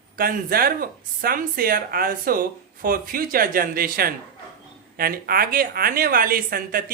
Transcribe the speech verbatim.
conserve some share also for future generation, यानी आगे आने वाली संतति